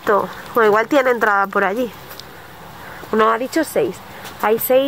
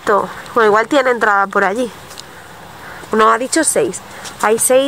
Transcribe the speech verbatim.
Bueno, igual tiene entrada por allí. Nos ha dicho seis. Hay seis